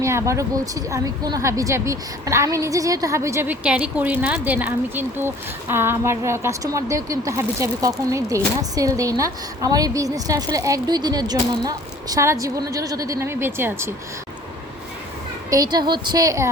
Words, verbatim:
আমি আবারও বলছি আমি কোনো হাবিজাবি মানে আমি নিজে যেহেতু হাবিজাবি ক্যারি করি না, দেন আমি কিন্তু আমার কাস্টমারদেরও কিন্তু হাবিজাবি কখনোই দেই না, সেল দেই না। আমার এই বিজনেসটা আসলে এক দুই দিনের জন্য না, সারা জীবনের জন্য যতদিন আমি বেঁচে আছি। এইটা হচ্ছে